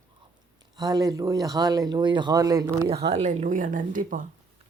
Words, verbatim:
ஹல்லேலூயா, ஹல்லேலூயா, ஹல்லேலூயா, ஹல்லேலூயா. நன்றிப்பா.